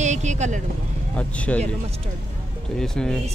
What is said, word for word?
एक ये कलर होगा। अच्छा जी, मस्टर्ड। तो इसमें